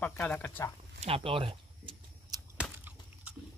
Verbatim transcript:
पक्का था कच्चा यहाँ पे और है।